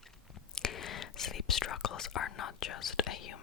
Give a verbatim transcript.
Sleep struggles are not just a human